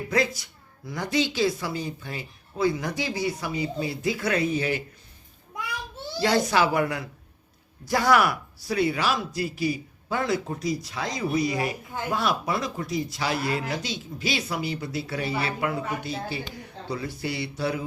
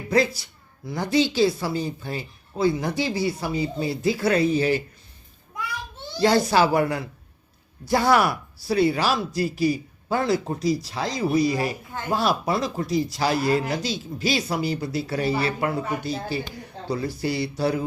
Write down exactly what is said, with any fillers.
वृक्ष नदी के समीप हैं, कोई नदी भी समीप में दिख रही है। ऐसा वर्णन जहाँ श्री राम जी की पर्णकुटी छाई हुई है, वहाँ पर्णकुटी छाई है, नदी भी समीप दिख रही है पर्णकुटी के। तुलसी तरु